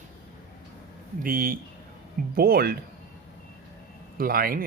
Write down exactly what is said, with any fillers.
The bold line